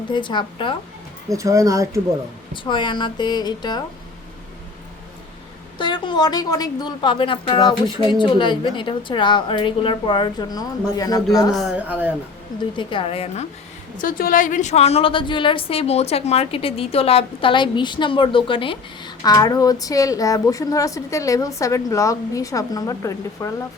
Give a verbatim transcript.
মধ্যে ঝাপটা ছয় আনা আর একটু বড় ছয় আনাতে এটা। তো এরকম অনেক অনেক দুল পাবেন আপনারা, অবশ্যই চলে আসবেন। এটা হচ্ছে রেগুলার পরার জন্য দুই আনা প্লাস আড়াই আনা, দুই থেকে আড়াই আনা। সো চলে আসবেন স্বর্ণলতা জুয়েলার্সে, মৌচাক মার্কেটে দ্বিতীয় তলায় বিশ নম্বর দোকানে, আর হচ্ছে বসুন্ধরা সিটিতে level seven block B shop number twenty four.